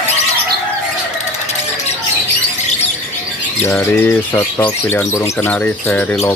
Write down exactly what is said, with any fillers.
Dari stok pilihan burung kenari seri